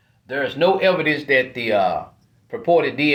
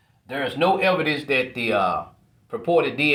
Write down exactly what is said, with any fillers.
There is no evidence that the uh, purported D